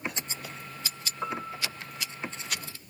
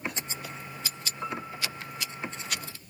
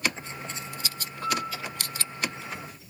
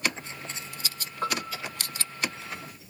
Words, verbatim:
(no speech)